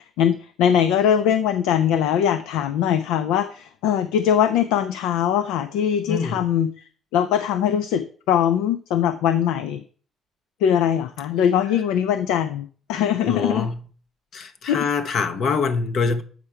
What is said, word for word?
งั้นไหนๆก็เริ่มเรื่องวันจันทร์กันแล้วอยากถามหน่อยค่ะว่าเอ่อกิจวัตรในตอนเช้าอะค่ะที่ที่ทอืมำแล้วก็ทำให้รู้สึกพร้อมสำหรับวันใหม่คืออะไรเหรอคะโดยเฉพาะยิ่งวันนี้วันจันทร์ อ๋อ ถ้าถามว่าวันโดยเฉ